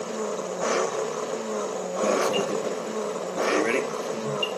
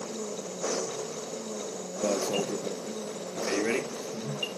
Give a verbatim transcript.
Are you ready?